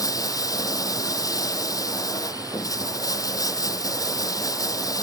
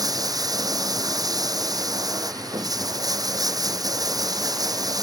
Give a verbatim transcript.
(no speech)